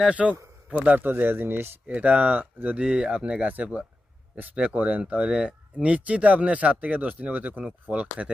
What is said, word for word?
কীটনাশক পদার্থ যে জিনিস এটা যদি আপনি গাছে স্প্রে করেন তাহলে নিশ্চিত আপনি সাত থেকে দশ দিনের মধ্যে কোনো ফল খেতে